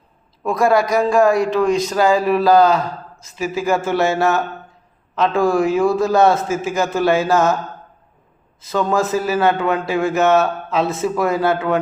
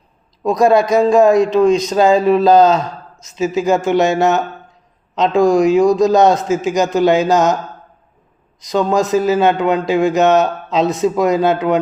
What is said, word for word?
ఒక రకంగా ఇటు ఇశ్రాయేలుల స్థితిగతులైన అటు యూదుల స్థితిగతులైన సొమ్మసిల్లినటువంటివిగా, అలసిపోయినటువంటి